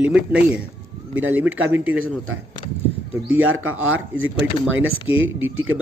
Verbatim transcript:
Limit नहीं है, बिना लिमिट का भी इंटीग्रेशन होता है। तो डी आर का are is equal to minus के डी टी के